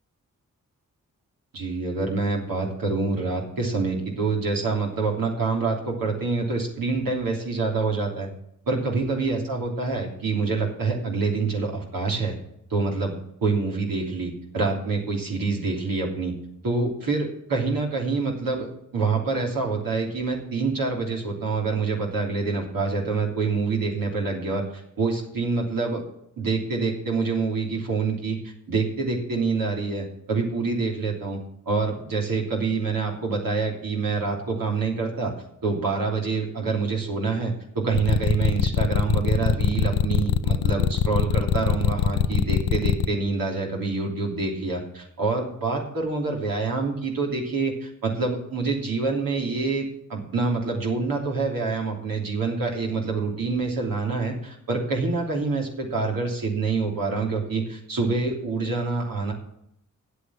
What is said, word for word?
जी, अगर मैं बात करूँ रात के समय की तो जैसा मतलब अपना काम रात को करते हैं तो स्क्रीन टाइम वैसे ही ज़्यादा हो जाता है। पर कभी-कभी ऐसा होता है कि मुझे लगता है अगले दिन चलो अवकाश है, तो मतलब कोई मूवी देख ली, रात में कोई सीरीज़ देख ली अपनी। तो फिर कहीं न कहीं मतलब वहाँ पर ऐसा होता है कि मैं तीन चार बजे सोता हूँ, अगर मुझे पता है अगले दिन अवकाश है तो मैं कोई मूवी देखने पे लग गया और वो स्क्रीन मतलब देखते-देखते मुझे मूवी की, फ़ोन की, देखते-देखते नींद आ रही है। कभी पूरी देख लेता हूँ। और जैसे कभी मैंने आपको बताया कि मैं रात को काम नहीं करता, तो बारह बजे अगर मुझे सोना है, तो कहीं न कहीं मैं इंस्टाग्राम वगैरह रील अपनी मतलब स्क्रॉल करता रहूँगा, हाँ, कि देखते-देखते नींद आ जाए, कभी यूट्यूब देख लिया। और बात करूँ अगर व्यायाम की तो देखिए मतलब मुझे जीवन में ये अपना मतलब जोड़ना तो है व्यायाम अपने जीवन का एक मतलब रूटीन में इसे लाना है, पर कहीं न कहीं मैं इस पे कारगर सिद्ध नहीं हो पा रहा हूँ क्योंकि सुबह उठ जाना आना